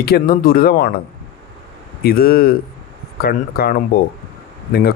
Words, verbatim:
എനിക്കെന്നും ദുരിതമാണ് ഇത് കൺ കാണുമ്പോൾ നിങ്ങൾക്ക്